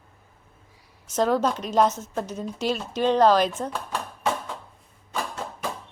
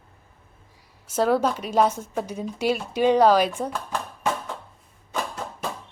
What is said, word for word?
सर्व भाकरीला असंच पद्धतीने तेल तेल लावायचं.